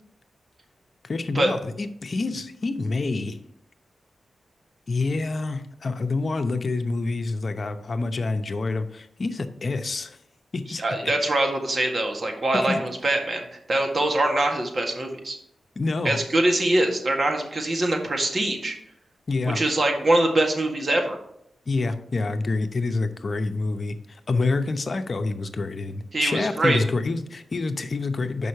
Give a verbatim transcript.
Christian Bale, but, he, he's he may. Yeah, uh, the more I look at his movies, it's like how, how much I enjoyed him. He's an S. He's uh, that's what I was about to say though. It's like, well, I like him as Batman. That those are not his best movies. No, as good as he is, they're not his because he's in The Prestige. Yeah, which is like one of the best movies ever. Yeah, yeah, I agree. It is a great movie. American Psycho, he was great in. He Shaft, was great. He was great. He was he was, he was a great Batman.